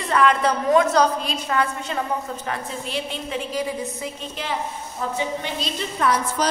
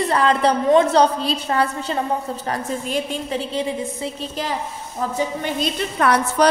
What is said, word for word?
These are the modes of heat transmission among substances. ये तीन तरीके थे जिससे कि क्या ऑब्जेक्ट में हीट ट्रांसफर